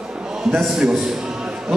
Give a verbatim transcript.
出すよ。